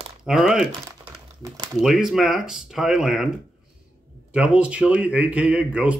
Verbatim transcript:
All right, Lay's Max, Thailand, Devil's Chili, aka Ghost